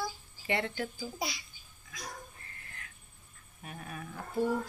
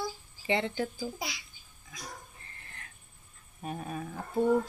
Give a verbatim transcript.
carrot എത്തു അപ്പൂ